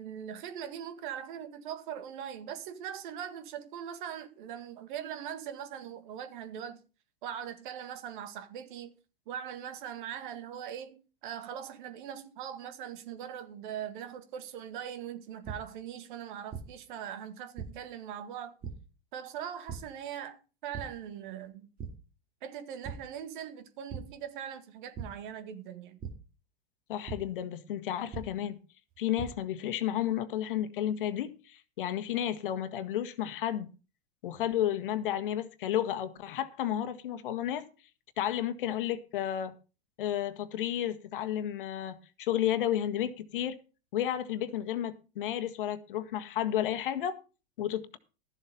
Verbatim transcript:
الخدمة دي ممكن على فكرة تتوفر اونلاين، بس في نفس الوقت مش هتكون مثلا لم غير لما انزل مثلا وجها لوجه، واقعد اتكلم مثلا مع صاحبتي، واعمل مثلا معاها اللي هو ايه، آه خلاص احنا بقينا صحاب مثلا، مش مجرد آه بناخد كورس اونلاين وانتي ما تعرفينيش وانا ما اعرفكيش فهنخاف نتكلم مع بعض. فبصراحة حاسة ان هي فعلا آه، حتة ان احنا ننزل بتكون مفيدة فعلا في حاجات معينة جدا يعني. صح جدا. بس انت عارفة كمان في ناس ما بيفرقش معاهم النقطة اللي احنا بنتكلم فيها دي. يعني في ناس لو ما تقابلوش مع حد وخدوا المادة العلمية بس كلغة او حتى مهارة، في ما شاء الله ناس تتعلم، ممكن اقول لك آه، آه، تطريز، تتعلم آه، شغل يدوي، هاند ميد كتير، وهي قاعدة في البيت من غير ما تمارس ولا تروح مع حد ولا اي حاجة، وتتقن